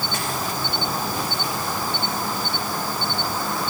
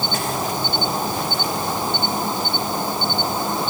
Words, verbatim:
You